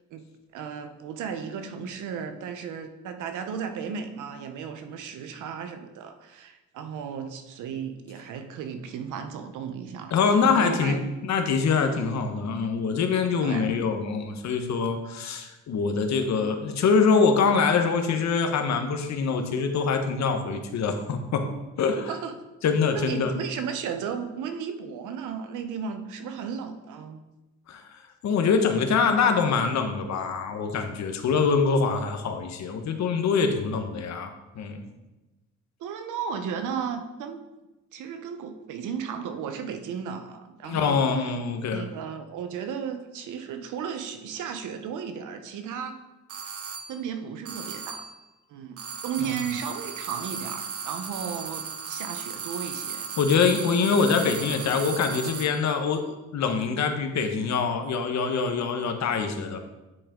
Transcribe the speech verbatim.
呃，不在一个城市，但是大大家都在北美嘛，也没有什么时差什么的，然后所以也还可以频繁走动一下。然后那还挺，那的确还挺好的。嗯，我这边就没对，有，嗯，所以说我的这个，其实说我刚来的时候，其实还蛮不适应的，我其实都还挺想回去的，真的那你真的。为什么选择温尼伯呢？那地方是不是很冷呢？我觉得整个加拿大都蛮冷的吧，我感觉除了温哥华还好一些，我觉得多伦多也挺冷的呀。嗯。多伦多我觉得跟其实跟国北京差不多，我是北京的啊。然后哦那，OK。个我觉得其实除了雪下雪多一点儿，其他分别不是特别大。嗯，冬天稍微长一点儿，然后下雪多一些。我觉得我因为我在北京也待过，我感觉这边的我冷应该比北京要要要要要要大一些的。